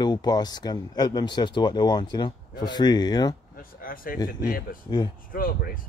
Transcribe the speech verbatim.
who pass can help themselves to what they want, you know, yeah, for free, you know. I say to yeah, neighbours, yeah. Strawberries.